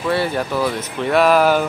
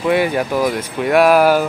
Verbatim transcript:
Pues ya todo descuidado.